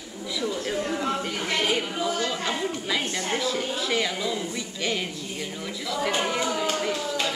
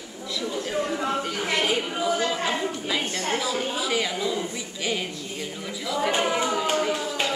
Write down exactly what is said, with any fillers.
So it would be the same. Although I wouldn't mind a visit, say a long weekend, you know, just to be in the place.